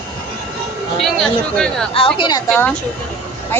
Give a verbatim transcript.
Yun nga, sugar nga. Ah, okay na to?